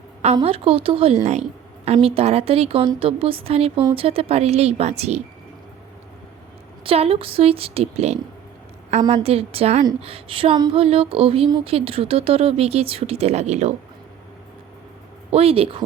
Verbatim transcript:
আমার কৌতূহল নাই, আমি তাড়াতাড়ি গন্তব্যস্থানে পৌঁছাতে পারিলেই বাঁচি। চালক সুইচ টিপলেন। আমাদের যান সম্ভলোক অভিমুখে দ্রুততর বেগে ছুটিতে লাগিল। ওই দেখুন